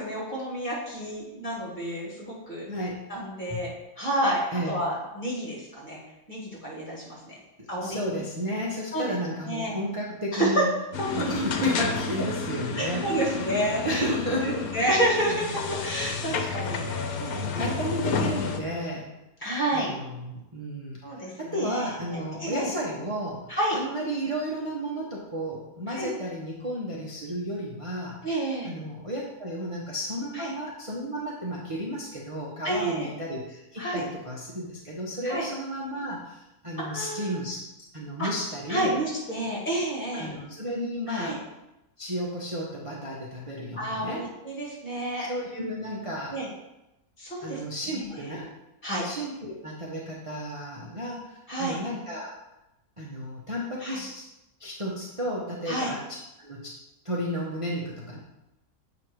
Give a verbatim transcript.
ね、お好み焼きなので、すごくはい。なんで、はい。あとええ。はネギですかね。ネギとか入れたりしますね。青ネそうでギ。すね。そしそうですたらなんかもうね。本格的にお好み焼きですよね。そうですね。そうですね。確かに。簡単にできるので、あはい。の、うん。そうですあとね。は、あの、お野ええ。菜をはい。あんまり色々なものとこう混はい。ぜたり煮込んだりするよりは、ええええ。あの、お野菜をなんかそのはい。ままそのままって、ま、切りますけど、皮を剥ええ。いたり切っはい。たりとかはするんですけど、それをはい。そのまま、ああの、スチームしあの、あ。あ、蒸したはい、り蒸して、ええええ。あの、それに、まあ、はい。塩コショウとバターで食べるようなああ、美味ね。しいですね。そういうなんか、ええ。そうですあの、シンプルね。なはい。シンプルな食べ方が、あの、はい。なんか、あの、タンパクはい。質ひとつと、例えはい。ば、ちあの、ち鶏の胸肉とか